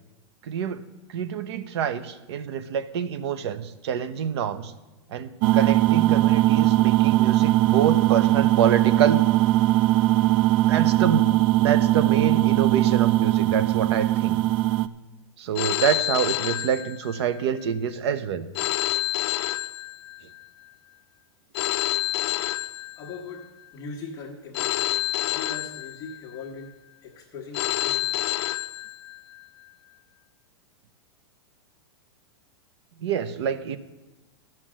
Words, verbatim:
Crea- Creativity thrives in reflecting emotions, challenging norms, and connecting communities, making music both personal and political. That's the that's the main innovation of music. That's what I think. So that's how it reflects in societal changes as well. How about music and empathy? How has music evolved in expressing emotions? Yes, like it